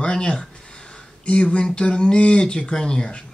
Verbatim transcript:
и в интернете, конечно.